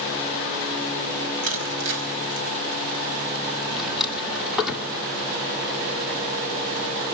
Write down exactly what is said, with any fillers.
(no speech)